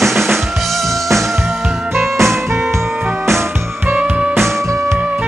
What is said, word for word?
(no speech)